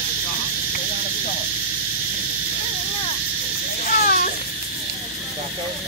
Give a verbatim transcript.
Back over.